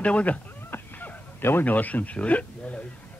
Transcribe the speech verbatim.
There was a, there was no sense to it.